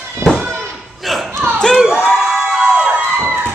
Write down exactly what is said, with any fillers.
Two.